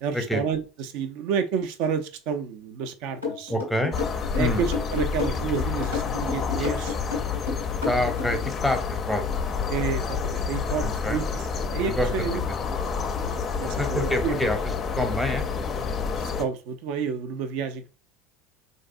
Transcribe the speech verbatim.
É Ok. restaurantes assim, não é aqueles restaurantes que estão nas cartas, Ok. é Hum. aqueles que estão naquelas ruazinhas assim que ninguém conhece. Tá, ok. Tipo tascas quase. É, exatamente. Aí come-se Ok. muito. Aí é Tu que isto gostas é disso? Não sei Mas se porquê? Porquê? porque Achas que se come bem, é? se come-se muito bem. Eu numa viagem